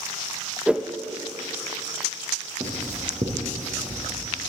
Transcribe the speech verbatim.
(no speech)